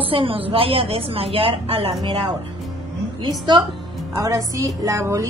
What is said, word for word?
se nos vaya a desmayar a la mera hora. ¿Listo? Ahora sí, la bolita.